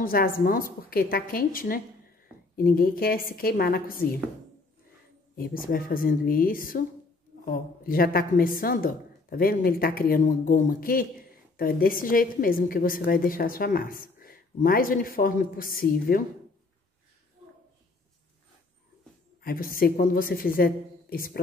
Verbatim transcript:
usar as mãos porque tá quente, né? E ninguém quer se queimar na cozinha. E aí você vai fazendo isso, ó. Ele já tá começando, ó. Tá vendo como ele tá criando uma goma aqui? Então, é desse jeito mesmo que você vai deixar a sua massa. O mais uniforme possível. Aí você, quando você fizer esse processo,